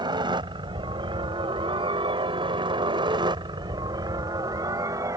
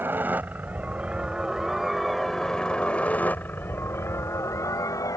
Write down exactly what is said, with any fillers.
(no speech)